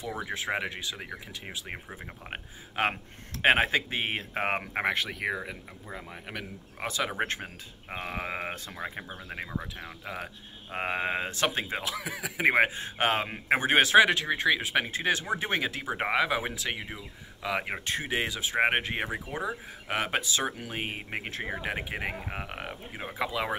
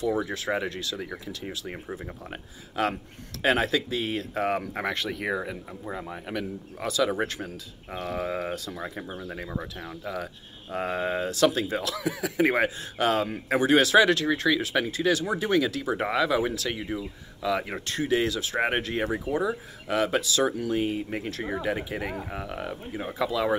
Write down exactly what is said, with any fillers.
forward your strategy so that you're continuously improving upon it. Um, and I think the, um, I'm actually here, and um, where am I? I'm in outside of Richmond uh, somewhere. I can't remember the name of our town. Uh, uh, Somethingville. Anyway, um, and we're doing a strategy retreat. We're spending two days, and we're doing a deeper dive. I wouldn't say you do, uh, you know, two days of strategy every quarter, uh, but certainly making sure you're dedicating, uh, you know, a couple hours